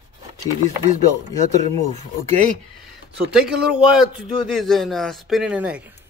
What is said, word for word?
See, this, this belt, you have to remove, okay? So take a little while to do this and uh, spin in the neck.